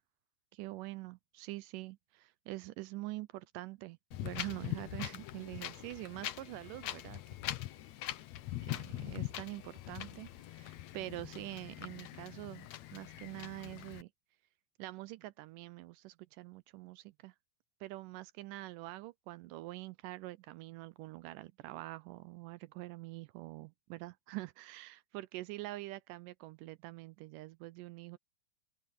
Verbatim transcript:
Qué bueno, sí, sí, es, es muy importante, ¿verdad? No dejar el ejercicio, y más por salud, ¿verdad? Que es tan importante, pero sí, en, en mi caso, más que nada eso y la música también, me gusta escuchar mucho música, pero más que nada lo hago cuando voy en carro de camino a algún lugar, al trabajo o a recoger a mi hijo, ¿verdad? Porque sí, la vida cambia completamente ya después de un hijo.